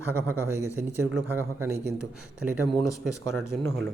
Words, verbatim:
ফাঁকা ফাঁকা হয়ে গেছে, নিচেরগুলো ফাঁকা ফাঁকা নেই কিন্তু, তাহলে এটা মনোস্পেস করার জন্য হলো।